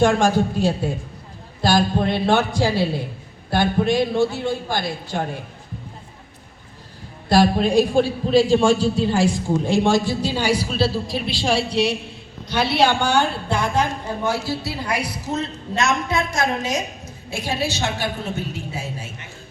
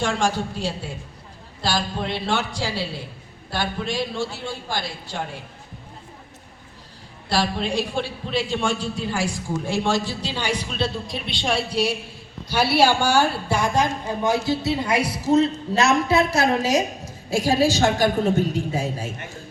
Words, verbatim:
উত্তর মাধবদিয়াতে, তারপরে নর্থ চ্যানেলে, তারপরে নদীর ওই পারে চরে, তারপরে এই ফরিদপুরে যে মইজুদ্দিন হাই স্কুল। এই মইজুদ্দিন হাই স্কুলটা দুঃখের বিষয় যে খালি আমার দাদার মইজুদ্দিন হাই স্কুল নামটার কারণে এখানে সরকার কোনো বিল্ডিং দেয় নাই।